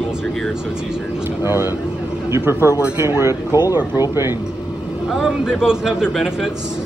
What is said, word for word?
Are here, so it's easier to just come oh, yeah. You prefer working with coal or propane? Um, they both have their benefits.